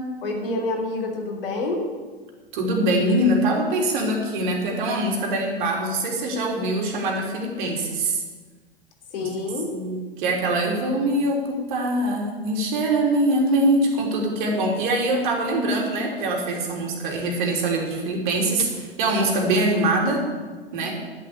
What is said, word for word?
Oi, Bia, minha amiga, tudo bem? Tudo bem, menina. Eu tava pensando aqui, né? Tem até uma música da Ellie Barros, não sei se você já ouviu, chamada Filipenses. Não sei se- Sim. Que é aquela, eu vou me ocupar, encher a minha mente com tudo que é bom. E aí eu tava lembrando, né, que ela fez essa música em referência ao livro de Filipenses, e é uma música bem animada, né?